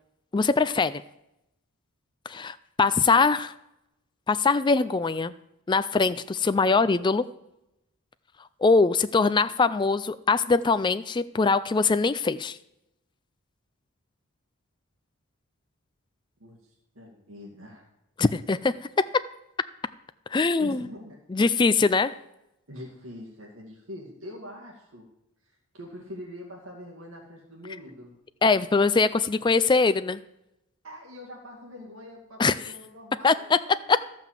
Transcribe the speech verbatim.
Você prefere passar passar vergonha na frente do seu maior ídolo ou se tornar famoso acidentalmente por algo que você nem fez? Puxa vida. Difícil, né? Difícil, essa é difícil. Eu acho que eu preferiria passar vergonha na frente do meu ídolo. É, pelo menos você ia conseguir conhecer ele, né? Ah, e eu já passo vergonha com a pessoa normal.